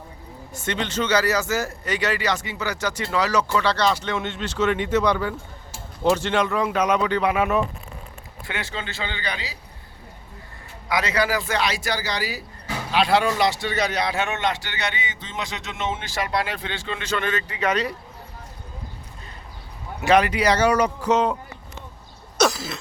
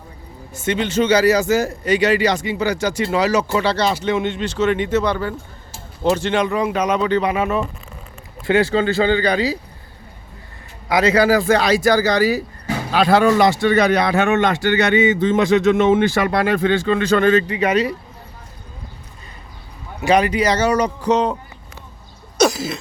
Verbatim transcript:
Civil শু গাড়ি আছে। এই গাড়িটি আস্কিং প্রাইস চাচ্ছি নয় লক্ষ টাকা। আসলে উনিশ বিশ করে নিতে পারবেন। অরিজিনাল রং, ডালাবডি বানানো, ফ্রেশ কন্ডিশনের গাড়ি। আর এখানে আছে আইচার গাড়ি, আঠারোর লাস্টের গাড়ি আঠারোর লাস্টের গাড়ি দুই মাসের জন্য উনিশ সাল পানে ফ্রেশ কন্ডিশনের একটি গাড়ি। গাড়িটি এগারো লক্ষ